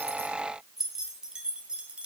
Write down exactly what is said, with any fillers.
(no speech)